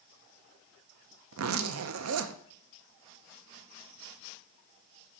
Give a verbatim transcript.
(no speech)